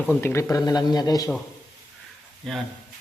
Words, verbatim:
Kunting repair na lang niya guys, oh. Yan.